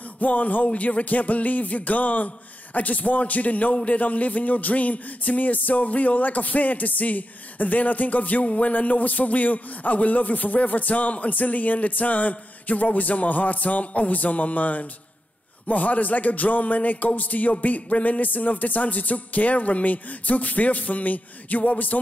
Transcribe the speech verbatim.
One whole year, I can't believe you're gone. I just want you to know that I'm living your dream. To me it's so real, like a fantasy. And then I think of you when I know it's for real. I will love you forever, Tom, until the end of time. You're always on my heart, Tom, always on my mind. My heart is like a drum and it goes to your beat, reminiscent of the times you took care of me, took fear from me. You always told me